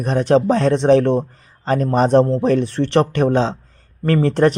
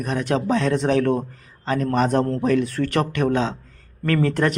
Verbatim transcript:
घराच्या बाहेरच राहिलो आणि माझा मोबाईल स्विच ऑफ ठेवला. मी मित्राच्या